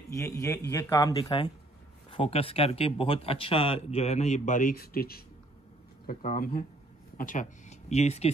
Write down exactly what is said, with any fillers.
ये ये ये काम दिखाएं फोकस करके, बहुत अच्छा जो है ना ये बारीक स्टिच का काम है। अच्छा, ये इसकी